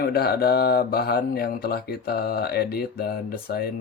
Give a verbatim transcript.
Udah ada bahan yang telah kita edit dan desain